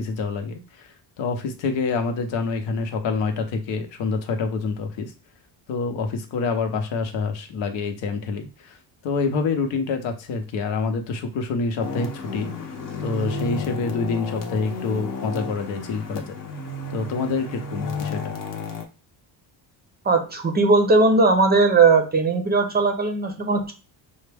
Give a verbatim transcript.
অফিসে যাওয়া লাগে। তো অফিস থেকে আমাদের জানো এখানে সকাল নয়টা থেকে সন্ধ্যা ছয়টা পর্যন্ত অফিস। তো অফিস করে আবার বাসায় আসা লাগে এই জ্যাম ঠেলেই। তো এইভাবেই রুটিনটা যাচ্ছে আর কি। আর আমাদের তো শুক্র শনি সাপ্তাহিক ছুটি, তো সেই হিসেবে দুই দিন সপ্তাহে একটু মজা করা যায়, চিল করা যায়। তো তোমাদের কিরকম বিষয়টা? আর ছুটি বলতে বন্ধু আমাদের ট্রেনিং পিরিয়ড চলাকালীন আসলে কোনো